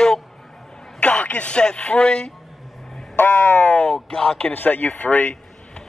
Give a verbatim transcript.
God can set free. Oh, God can set you free.